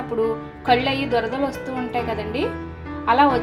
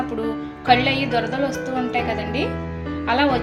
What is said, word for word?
అప్పుడు కళ్ళు అయ్యి దొరదలు వస్తూ ఉంటాయి కదండి, అలా